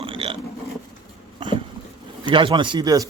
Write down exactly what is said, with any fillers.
one I got. If you guys want to see this